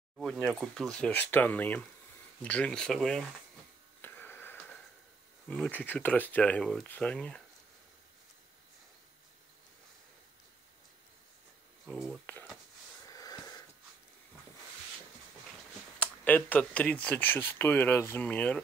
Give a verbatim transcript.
Сегодня я купил себе штаны джинсовые. Ну, чуть-чуть растягиваются они. Вот. Это тридцать шестой размер.